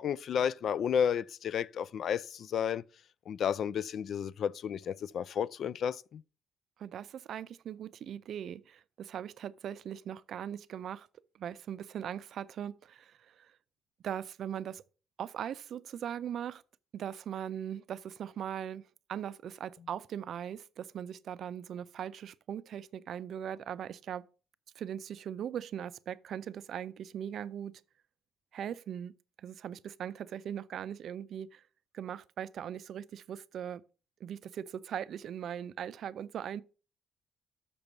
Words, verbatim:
vielleicht mal, ohne jetzt direkt aufm Eis zu sein, um da so 'n bisschen diese Situation, ich nenne es jetzt mal, vorzuentlasten? Oh, das ist eigentlich 'ne gute Idee. Das habe ich tatsächlich noch gar nicht gemacht, weil ich so 'n bisschen Angst hatte dass, wenn man das auf Eis sozusagen macht, dass man dass es noch mal anders ist als auf dem Eis, dass man sich da dann so 'ne falsche Sprungtechnik einbürgert. Aber ich glaube, für den psychologischen Aspekt könnte das eigentlich mega gut helfen. Also, das habe ich bislang tatsächlich noch gar nicht irgendwie gemacht, weil ich da auch nicht so richtig wusste, wie ich das jetzt so zeitlich in meinen Alltag und so ein